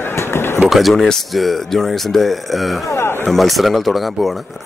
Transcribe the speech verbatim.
ബോക്ക juniors ജൂനിയേഴ്സിൻ്റെ മത്സരങ്ങൾ തുടങ്ങാൻ പോവാണ്.